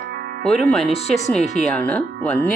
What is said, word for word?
ഒരു മനുഷ്യസ്നേഹിയാണ് വന്യ